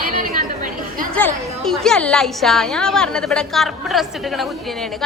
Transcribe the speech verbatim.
ഇജല്ല ഐഷ, ഞാൻ പറഞ്ഞത് ഇവിടെ കറുപ്പ് ഡ്രസ് ഇട്ടിക്കണ കുട്ടീനെയാണ്.